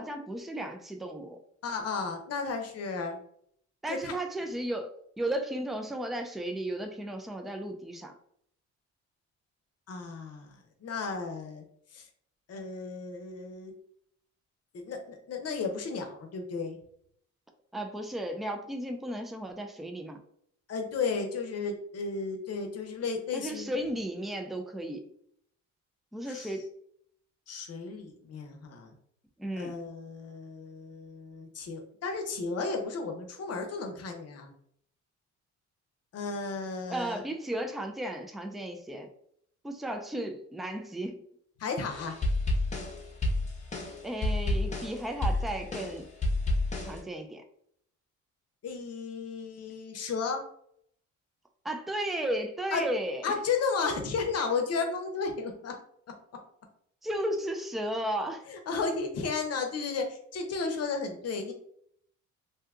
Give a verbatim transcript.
好像不是两栖动物啊啊，那它是，但是它确实有有的品种生活在水里，有的品种生活在陆地上。啊，那呃，那那那那也不是鸟儿，对不对？呃，不是，鸟毕竟不能生活在水里嘛，呃，对，就是呃，对，就是类类但是似于水里面都可以，不是水，水里面哈，嗯，呃，企，但是企鹅也不是我们出门儿就能看见啊。呃，呃，比企鹅常见常见一些，不需要去南极。海獭，诶，比海獭再更常见一点。诶，蛇啊，对啊对，啊，真的吗？天哪，我居然蒙对了！就是蛇。哦，你天哪，对对对，这这个说的很对，